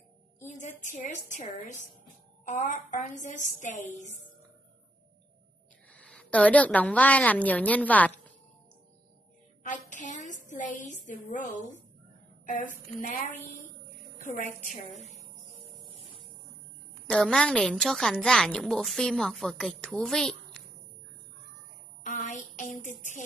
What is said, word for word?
in the theaters or on the stage. Tớ được đóng vai làm nhiều nhân vật. I can play the role of many characters. Tớ mang đến cho khán giả những bộ phim hoặc vở kịch thú vị. I entertain